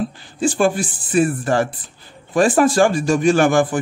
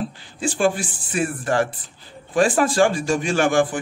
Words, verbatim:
This property says that, for instance, you have the W Lambda